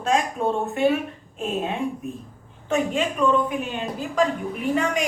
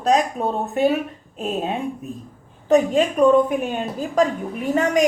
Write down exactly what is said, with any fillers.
होता है chlorophyll A and B. तो ये क्लोरोफिल ए एंड बी पर यूग्लिना में